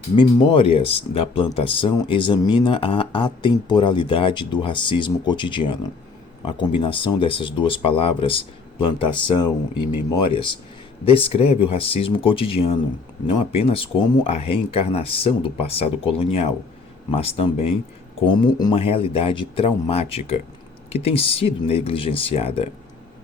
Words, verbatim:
Memórias da Plantação examina a atemporalidade do racismo cotidiano. A combinação dessas duas palavras, plantação e memórias, descreve o racismo cotidiano, não apenas como a reencarnação do passado colonial, mas também como uma realidade traumática, que tem sido negligenciada.